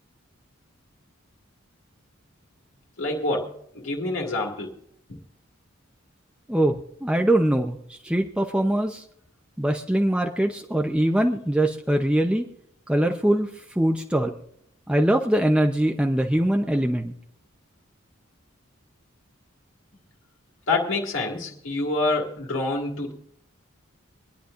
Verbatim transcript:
Like what? Give me an example. Oh, I don't know. Street performers, bustling markets, or even just a really colorful food stall. I love the energy and the human element. That makes sense. You are drawn to